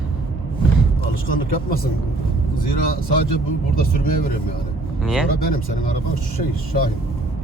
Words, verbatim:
Alışkanlık yapmasın. Zira sadece bu, burada sürmeye veriyorum yani. Niye? Ara benim, senin araban şu şey Şahin.